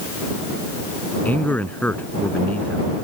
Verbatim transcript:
Anger and hurt were beneath him.